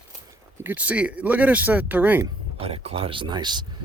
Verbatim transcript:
You can see, look at this uh, terrain. Oh, that cloud is nice.